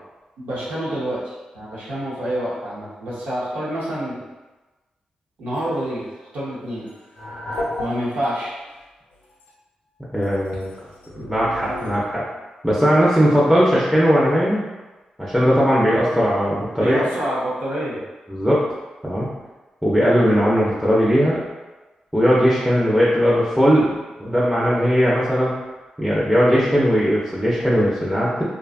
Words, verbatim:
بشحنه دلوقتي، يعني بشحنه في اي وقت عامة، بس هختار مثلا نهار وليل، اختار الاتنين ولا ما ينفعش؟ آه، معك حق معك حق، بس انا عن نفسي مفضلش اشحنه وانا نايم، عشان ده طبعا بيأثر على البطارية. بيأثر على البطارية بالظبط. تمام. وبيقلل من العمر الافتراضي ليها، ويقعد يشحن وهي بتبقى بالفل، ده معناه ان هي مثلا بيقعد يشحن ويفصل يشحن ويفصل.